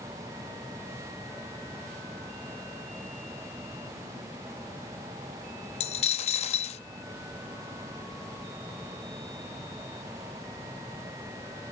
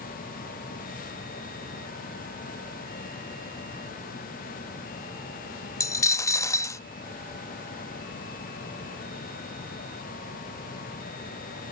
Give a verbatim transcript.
(no speech)